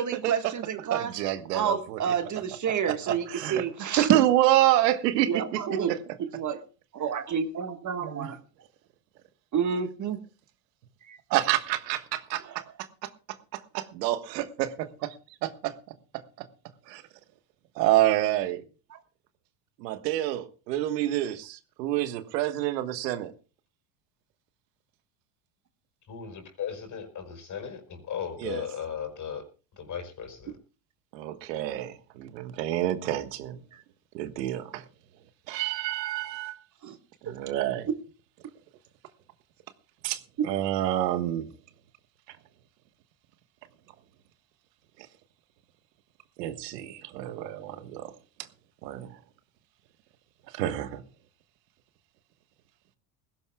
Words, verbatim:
questions in class, I'll uh, do the share so you can see. Why? It's like, oh, I can't find that one. Mm-hmm. No. All right. Mateo, riddle me this. Who is the president of the Senate? Who is the president of the Senate? Oh, yes. the, uh, the the vice president. Okay, you've been paying attention. Good deal. All right. Um. Let's see. Where do I want to go? Where?